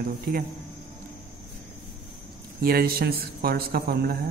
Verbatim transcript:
दो, ठीक है। ये रेजिस्टेंस फॉर्स का फॉर्मूला है।